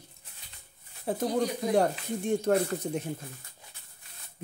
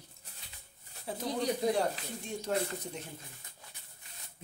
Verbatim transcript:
এত বড় পিলার কি দিয়ে তৈরি করছে দেখেন খালি।